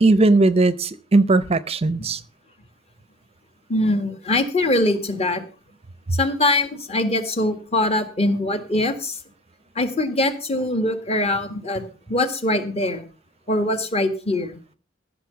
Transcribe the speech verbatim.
even with its imperfections. Hmm, I can relate to that. Sometimes I get so caught up in what ifs, I forget to look around at what's right there or what's right here.